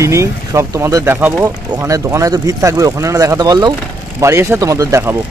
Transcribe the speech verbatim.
চিনি সব তোমাদের দেখাবো। ওখানে দোকানে তো ভিড় থাকবে, ওখানে না দেখাতে পারলেও বাড়ি এসে তোমাদের দেখাবো।